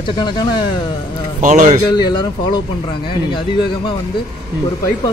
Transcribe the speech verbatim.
லட்சக்கணக்கான ஃபாலோவர்ஸ் எல்லாரும் ஃபாலோ பண்றாங்க. நீங்க அதிவேகமா வந்து ஒரு பைப்